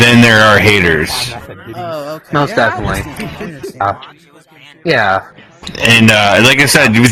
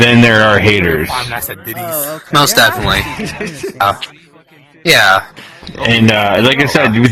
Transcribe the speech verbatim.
then there are haters. Oh, okay. Most yeah, definitely. Uh, yeah. And uh, like I said,